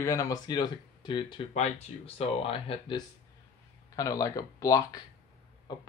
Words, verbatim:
prevent a mosquito to, to, to bite you. So I had this kind of like a block, a